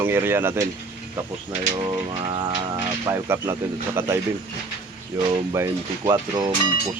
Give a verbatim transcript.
Yung area natin, tapos na yung mga uh, five cup natin sa Kataybin. Yung twenty-four post